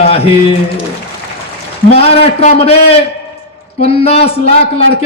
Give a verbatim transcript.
आहे. महाराष्ट्रामध्ये पन्नास लाख लाडके